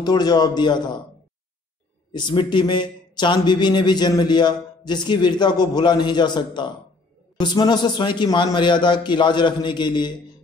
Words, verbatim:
तोड़ जवाब दिया था। इस मिट्टी में चांद बीबी ने भी जन्म लिया, जिसकी वीरता को भूला नहीं जा सकता। दुश्मनों से स्वयं की मान मर्यादा की लाज रखने के लिए